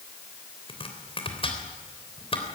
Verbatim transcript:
(no speech)